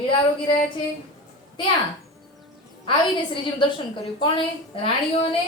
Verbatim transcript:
વીર આરોગી રહ્યા છે. ત્યાં આવીને શ્રીજીનું દર્શન કર્યું. કોણે? રાણીઓ અને